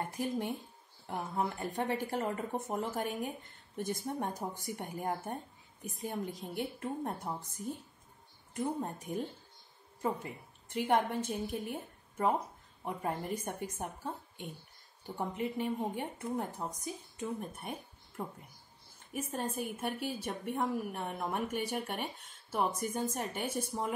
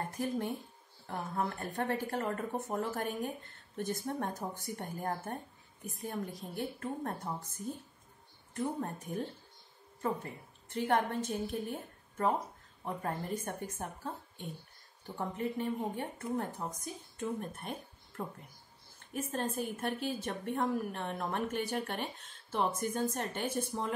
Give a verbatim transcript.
मैथिल में हम alphabetical order को फॉलो करेंगे, तो जिसमें मैथॉक्सी पहले आता है, इसलिए हम लिखेंगे to मैथॉक्सी to Maithil propane. Three carbon chain के लिए प्रोप और प्राइमरी सफिक्स आपका एन, तो कंप्लीट नेम हो गया टू मैथॉक्सी टू मिथाइल प्रोपेन। इस तरह से ईथर की जब भी हम नॉमेनक्लेचर करें तो ऑक्सीजन से अटैच स्मॉलर